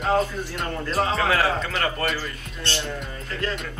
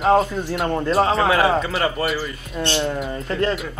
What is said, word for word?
Ah, o fiozinho na mão dele. Ó, câmera, câmera boy hoje. É, cadê a...